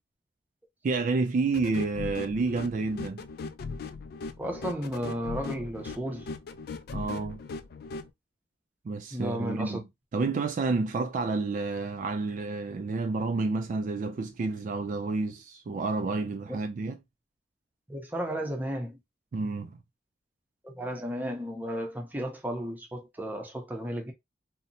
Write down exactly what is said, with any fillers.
في اغاني فيه آه، ليه جامده جدا. واصلا آه، راجل سوري. اه بس ده من آه، اصل. طب انت مثلا اتفرجت على ال على ال اللي هي البرامج مثلا زي ذا فويس كيدز او ذا فويس وارب ايدل والحاجات دي؟ بتفرج عليها زمان. امم. بتفرج عليها زمان وكان في اطفال صوت اصوات جميله جدا.